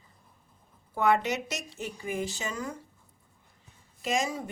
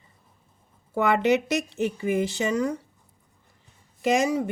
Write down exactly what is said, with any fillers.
quadratic equation can be